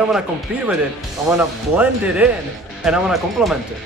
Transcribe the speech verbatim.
I'm gonna compete with it, I wanna blend it in, and I wanna complement it.